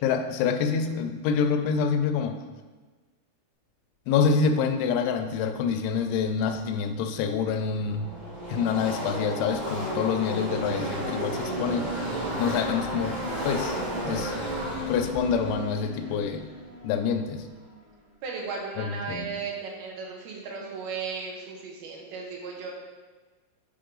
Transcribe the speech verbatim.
¿Será, será que sí? es- Pues yo lo he pensado siempre como, no sé si se pueden llegar a garantizar condiciones de un nacimiento seguro en un, en una nave espacial, ¿sabes? Por todos los niveles de radiación que igual se exponen. No sabemos cómo, pues, pues, responde el humano a ese tipo de, de ambientes. Pero igual una nave Ok. debe tener filtros U V suficientes, digo yo.